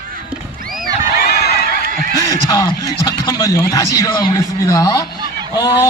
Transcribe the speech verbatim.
자, 잠깐만요. 다시 일어나 보겠습니다. 어...